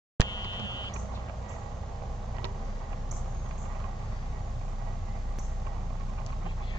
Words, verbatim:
(no speech)